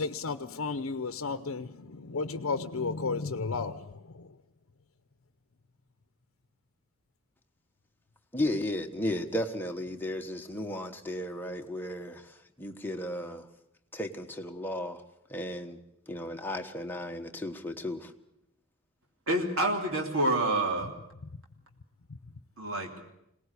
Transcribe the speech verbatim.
take something from you or something, what you supposed to do according to the law? Yeah, yeah, yeah, definitely. There's this nuance there, right, where you could uh, take them to the law and, you know, an eye for an eye and a tooth for a tooth. It's, I don't think that's for, uh, like,